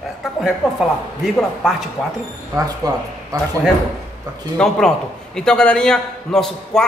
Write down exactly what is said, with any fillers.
Tá correto, pode falar. Vírgula, parte quatro. Parte quatro. Tá correto? Partiu. Então pronto. Então, galerinha, nosso quarto